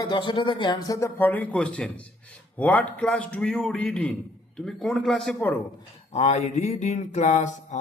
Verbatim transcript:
দশটা থেকে answer the following questions. What class do you read in? তুমি কোন ক্লাসে পড়ো? I read in class